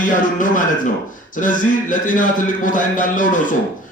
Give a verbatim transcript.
እያሉን ነው ማለት ነው። ስለዚህ ለጤና ትልቅ ቦታ እንዳለው ነው ጾም።